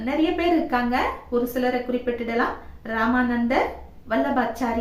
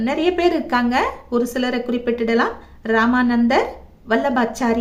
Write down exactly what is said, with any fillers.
நிறைய பேர் இருக்காங்க. ஒரு சிலரை குறிப்பிட்டிடலாம். ராமானந்தர், வல்லபாச்சாரி